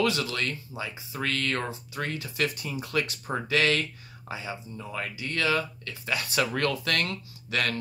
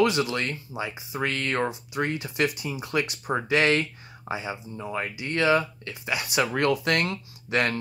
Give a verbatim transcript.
supposedly like three or three to fifteen clicks per day. I have no idea if that's a real thing. Then